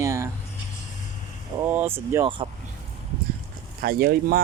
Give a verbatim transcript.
เนี่ยโอ้สุดยอดครับถ่ายเยอะมาก